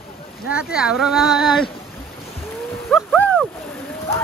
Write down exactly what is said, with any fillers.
Ya te abro,